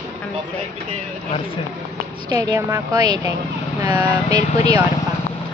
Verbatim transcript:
हमसे स्टेडियम को ये पेरपुरी और